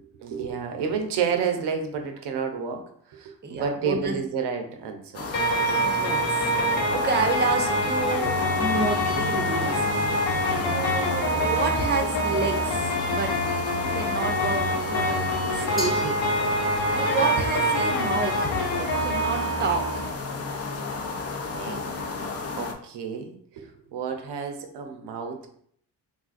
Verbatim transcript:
Yeah, even chair has legs, but it cannot walk. Yeah, But both table is the the right answer. yes. Okay, I will ask you more things. What has legs but cannot walk straightly? And what has a mouth but cannot talk? Okay. What has a mouth